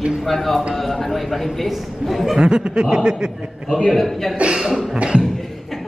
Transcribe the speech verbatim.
in front of uh, Anwar Ibrahim Place. Oh, okay.